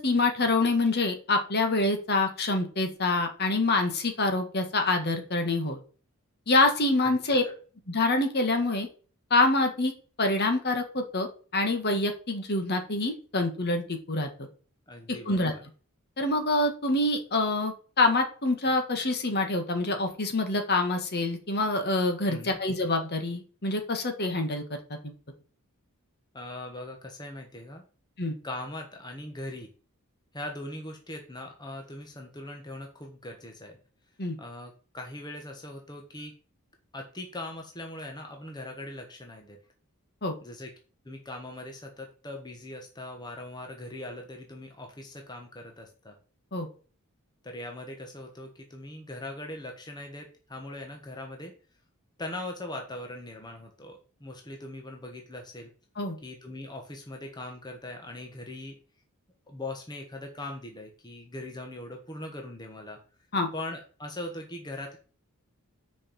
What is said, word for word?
सीमा ठरवणे म्हणजे आपल्या वेळेचा, क्षमतेचा आणि मानसिक आरोग्याचा आदर करणे होय. या सीमांचे निर्धारण केल्यामुळे काम अधिक परिणामकारक होतं आणि वैयक्तिक जीवनातही संतुलन टिकू राहतं अगदी टिकून राहतं. बरोबर. तर मग अ, तुम्ही अ, कामात तुमच्या कशी सीमा ठेवता? म्हणजे ऑफिसमधलं काम असेल किंवा अ, हं, घरच्या हं. काही जबाबदारी म्हणजे कसं ते हँडल करता नेमकं? अ, बघा कसं आहे माहिती आहे का? हं, कामात आणि घरी ह्या दोन्ही गोष्टी आहेत ना, अ, तुम्ही संतुलन ठेवणं खूप गरजेचं आहे. हं. अ, काही वेळेस असं होतं की अति काम असल्यामुळे आहे ना, आपण घराकडे लक्ष नाही देत. हो. जसं की तुम्ही कामामध्ये सतत बिझी असता, वारंवार घरी आलं तरी तुम्ही ऑफिसचं काम करत असता. हो. तर यामध्ये कसं होतं की तुम्ही घराकडे लक्ष नाही देत, ह्यामुळे आहे ना घरामध्ये तणावाचं वातावरण निर्माण होतं. मोस्टली तुम्ही पण बघितलं असेल हो. की तुम्ही ऑफिसमध्ये काम करताय आणि घरी बॉसने एखादं काम दिलंय की घरी जाऊन एवढं पूर्ण करून दे मला. हां. पण असं होतं की घरात